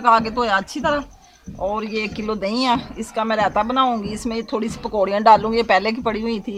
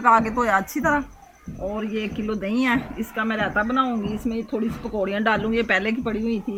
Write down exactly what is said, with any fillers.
पका के धोया अच्छी तरह। और ये एक किलो दही है, इसका मैं रायता बनाऊंगी। इसमें थोड़ी सी पकौड़ियाँ डालूंगी, पहले की पड़ी हुई थी।